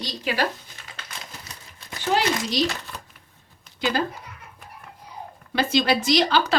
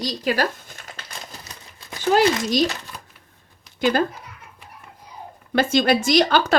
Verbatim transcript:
دقيق كده، شويه دقيق كده، بس يبقى الدقيق اكتر